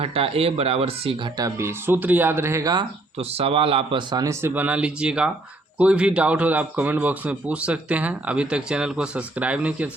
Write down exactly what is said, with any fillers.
घटा ए बराबर सी घटा बी। सूत्र याद रहेगा तो सवाल आप आसानी से बना लीजिएगा। कोई भी डाउट हो तो आप कमेंट बॉक्स में पूछ सकते हैं। अभी तक चैनल को सब्सक्राइब नहीं किया